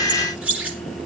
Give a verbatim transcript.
(no speech)